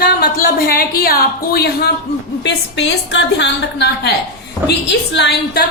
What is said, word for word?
का मतलब है कि आपको यहाँ पे स्पेस का ध्यान रखना है कि इस लाइन तक